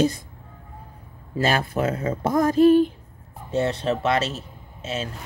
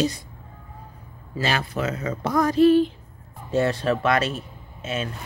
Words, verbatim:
Now for her body. There's her body and